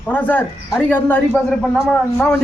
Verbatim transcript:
வணக்கம் சார். ஹரிக்கு அதில் ஹரி பேசுகிறேன். இப்போ நம்ம நான்